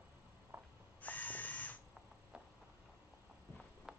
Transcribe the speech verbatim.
(no speech)